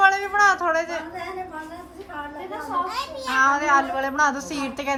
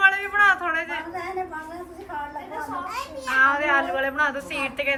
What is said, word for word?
ਵਾਲੇ ਵੀ ਬਣਾ ਥੋੜੇ ਜਿਹੇ। ਹਾਂ ਉਹਦੇ ਆਲੂ ਵਾਲੇ ਬਣਾ ਦੋ ਸੀਟ ਤੇ।